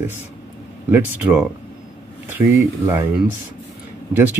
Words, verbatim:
this. Let's draw three lines. Just